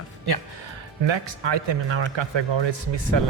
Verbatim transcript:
Yeah. Next item in our category is miscellaneous.